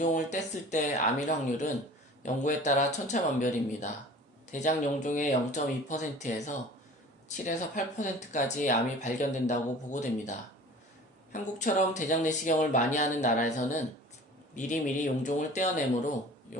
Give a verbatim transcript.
비용을 뗐을 때 암일 확률은 연구에 따라 천차만별입니다. 대장 용종의 영 점 이 퍼센트에서 칠에서 팔 퍼센트까지 암이 발견된다고 보고됩니다. 한국처럼 대장 내시경을 많이 하는 나라에서는 미리미리 용종을 떼어내므로